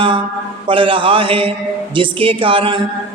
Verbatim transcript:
पड़ रहा है, जिसके कारण